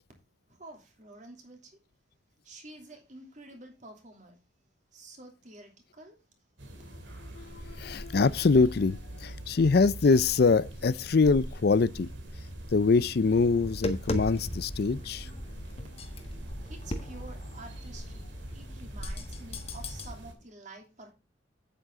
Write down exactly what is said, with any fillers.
Oh, Florence Welch. She is an incredible performer. So theoretical. Absolutely. She has this uh, ethereal quality, the way she moves and commands the stage. It's pure artistry. It reminds me of some of the live performances